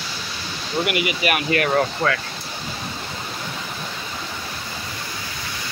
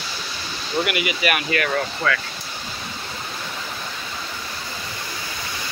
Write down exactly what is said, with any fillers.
We're gonna get down here real quick.